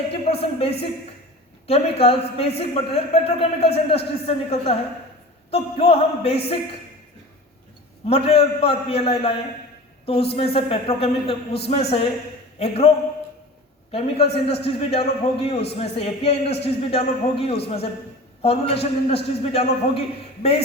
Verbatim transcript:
eighty percent basic chemicals, basic material petrochemicals industries से निकलता है, तो क्यों हम बेसिक मटेरियल पर पीएलआई लाएं? तो उसमें से पेट्रोकेमिकल, उसमें से एग्रो केमिकल्स इंडस्ट्रीज भी डेवलप होगी, उसमें से एपीआई इंडस्ट्रीज भी डेवलप होगी, उसमें से फॉर्मुलेशन इंडस्ट्रीज भी डेवलप होगी।